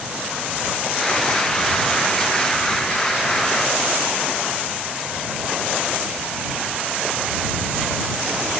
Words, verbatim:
(no speech)